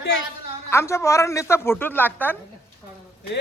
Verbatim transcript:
आमच्या पोरांनी नुसतं फोटोच लागतात.